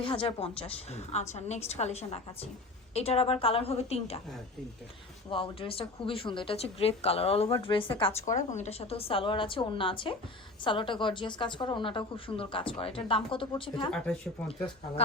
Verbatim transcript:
দুই হাজার পঞ্চাশ। আচ্ছা নেক্সট কালেকশন দেখাচ্ছি, এটার আবার কালার হবে তিনটা। হ্যাঁ তিনটা। ওয়াও ড্রেসটা খুবই সুন্দর, এটা হচ্ছে গ্রেপ কালার, অল ওভার ড্রেসে কাজ করা এবং এটার সাথেও সালোয়ার আছে, ওড়না আছে, সালোয়ারটা গর্জিয়াস কাজ করা, ওড়নাটাও খুব সুন্দর কাজ করা। এটার দাম কত পড়ছে ভাই? আঠাইশশো পঞ্চাশ।